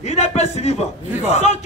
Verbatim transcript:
Il n'est pas Siliva.